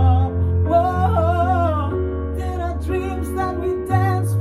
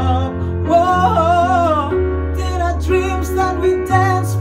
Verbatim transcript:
Whoa, there are dreams that we dance